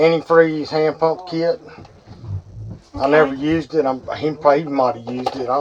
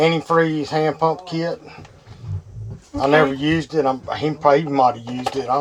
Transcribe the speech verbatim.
Antifreeze hand pump kit. I never used it. I'm, he probably might have used it. I